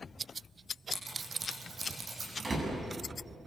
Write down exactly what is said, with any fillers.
(no speech)